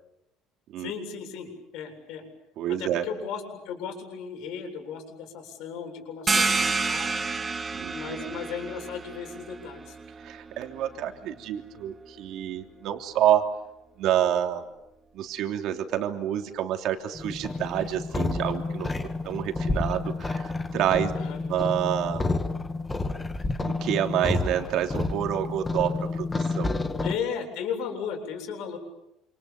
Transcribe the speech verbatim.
Hum. Sim, sim, sim. É, é. Pois Até porque é. eu gosto eu gosto do enredo, eu gosto dessa ação, de como as coisas se passam, mas mas é engraçado de ver esses detalhes. É, eu até acredito que não só na nos filmes, mas até na música, uma certa sujidade, assim, de algo que não é tão refinado, traz Aham. uma um quê a mais, né, traz um borogodó pra produção. É, tem o valor, tem o seu valor.